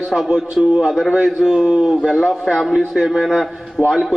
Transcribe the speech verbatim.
అవ్వచ్చు, otherwise well of families ఏమైనా వాళ్ళకి